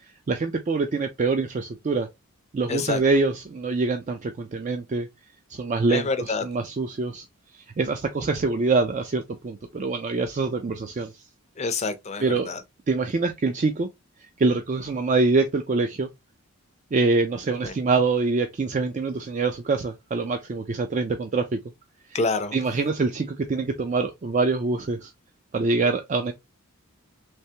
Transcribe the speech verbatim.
La gente pobre tiene peor infraestructura. Los buses de Exacto, ellos no llegan tan frecuentemente, son más es lentos, verdad. son más sucios. Es hasta cosa de seguridad a cierto punto, pero bueno, ya esa es otra conversación. Exacto, es Pero, verdad. ¿te imaginas que el chico, que lo recoge su mamá directo del colegio, eh, no sé, un Ok. estimado diría quince a veinte minutos en llegar a su casa, a lo máximo, quizá treinta con tráfico? ¿Te Claro. imaginas el chico que tiene que tomar varios buses para llegar a una